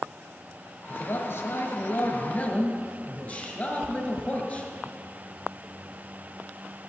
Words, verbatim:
It's about the size of a large melon with sharp little points.